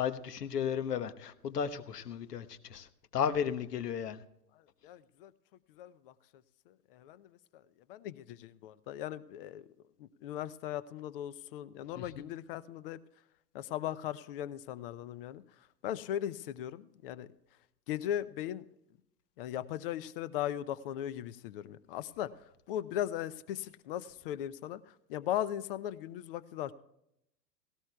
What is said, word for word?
Sadece düşüncelerim ve ben. Bu daha çok hoşuma gidiyor açıkçası. Daha verimli geliyor yani. Yani güzel, çok güzel bir bakış açısı. Yani ben de mesela, ya ben de gececiyim bu arada. Yani e, üniversite hayatımda da olsun, ya normal gündelik hayatımda da hep ya sabaha karşı uyuyan insanlardanım yani. Ben şöyle hissediyorum. Yani gece beyin yani yapacağı işlere daha iyi odaklanıyor gibi hissediyorum yani. Aslında bu biraz yani spesifik, nasıl söyleyeyim sana? Ya bazı insanlar gündüz vakti daha